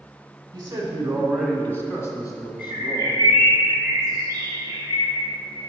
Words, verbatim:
You said you'd already discussed Mister Strong.